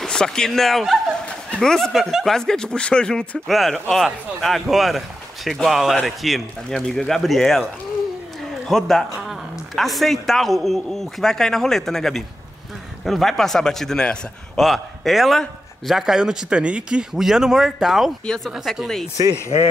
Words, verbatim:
Só que não. Nossa, quase que a gente puxou junto. Mano, ó, agora chegou a hora aqui da minha amiga Gabriela rodar. Aceitar o, o, o que vai cair na roleta, né, Gabi? Não vai passar batido nessa. Ó, ela já caiu no Titanic, o Iano Mortal. E eu sou café com leite. Você é.